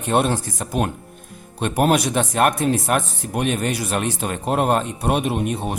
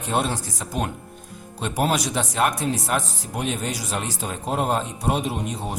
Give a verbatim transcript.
je organski sapun koji pomaže da se aktivni sastojci bolje vežu za listove korova i prodru u njihovu